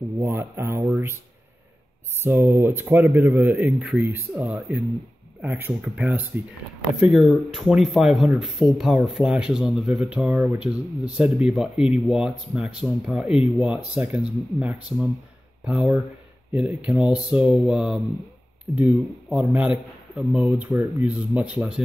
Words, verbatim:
watt hours. So it's quite a bit of an increase uh, in actual capacity. I figure twenty-five hundred full power flashes on the Vivitar, which is said to be about eighty watts maximum power, eighty watt seconds maximum power. It can also um, do automatic modes where it uses much less